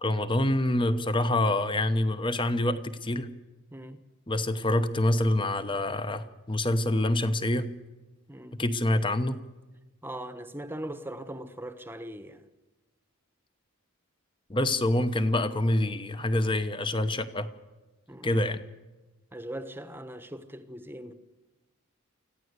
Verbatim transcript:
رمضان بصراحة يعني مبقاش عندي وقت كتير. مم. بس اتفرجت مثلا على مسلسل لام شمسية. مم. أكيد سمعت عنه. اه، انا سمعت عنه بس صراحة ما اتفرجتش عليه يعني. بس وممكن بقى كوميدي حاجة زي أشغال شقة مم. كده يعني. اشغال شقة انا شفت الجزئين.